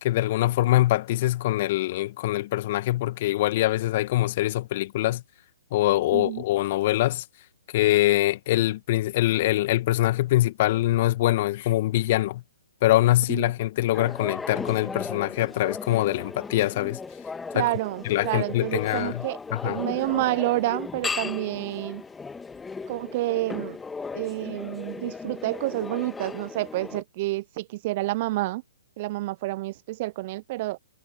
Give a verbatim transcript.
que de alguna forma empatices con el, con el personaje, porque igual y a veces hay como series o películas o, o, Ujú. o novelas que el, prin- el, el, el personaje principal no es bueno, es como un villano, pero aún así la gente logra conectar con el personaje a través como de la empatía, ¿sabes? O sea, como Claro, que la claro, gente le entonces como tenga... que Ajá. medio mal obra, pero también como que eh, disfruta de cosas bonitas, no sé, puede ser que sí quisiera la mamá, que la mamá fuera muy especial con él, pero